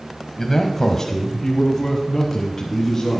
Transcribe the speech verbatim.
In that costume, he would have left nothing to be desired.